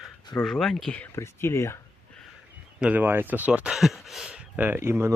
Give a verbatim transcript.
Рожевенький, Престілія називається сорт. Іменно